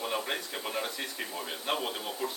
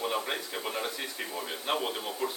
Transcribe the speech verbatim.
на українській або на російській мові. Наводимо курс